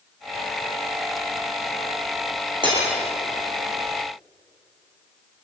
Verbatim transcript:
(no speech)